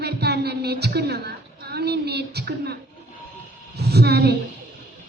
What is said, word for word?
పెడతాను నేర్చుకున్నావా? నేను నేర్చుకున్నా. సరే.